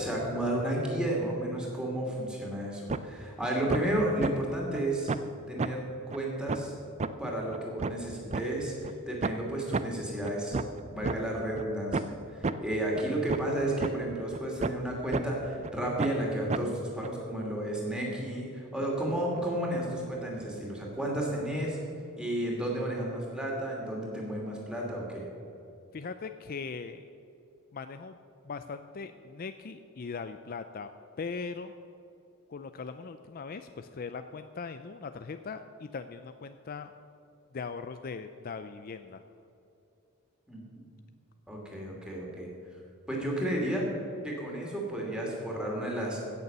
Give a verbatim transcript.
O sea, como dar una guía de más o menos cómo funciona eso. A ver, lo primero, lo importante es tener cuentas para lo que vos necesites, dependiendo pues tus necesidades, valga la redundancia. Eh, aquí lo que pasa es que, por ejemplo, vos puedes tener una cuenta rápida en la que van todos tus pagos, como lo es Nequi, o cómo, cómo manejas tus cuentas en ese estilo, o sea, cuántas tenés y en dónde manejas más plata, en dónde te mueve más plata o qué. Fíjate que manejo bastante Nequi y DaviPlata, pero con lo que hablamos la última vez, pues creé la cuenta en una tarjeta y también una cuenta de ahorros de Davivienda. Ok, ok, ok. Pues yo creería que con eso podrías borrar una de las